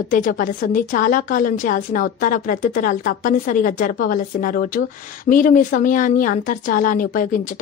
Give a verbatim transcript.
ఉత్తేజపరుస్తుంది. చాలా కాలం చేయాల్సిన ఉత్తర ప్రత్యుత్తరాలు తప్పనిసరిగా జరపవలసిన రోజు. మీరు మీ సమయాన్ని, అంతర్జాలాన్ని ఉపయోగించటం